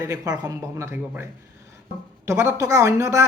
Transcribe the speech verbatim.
দেখুৱাৰ সম্ভাৱনা থাকিব পাৰে। থপাতাত থকা অন্য এটা